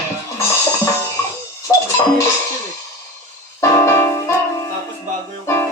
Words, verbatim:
Tapos bago yung